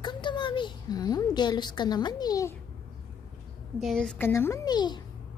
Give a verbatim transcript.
Come to mommy. Hmm, jealous ka naman eh. Jealous ka naman eh.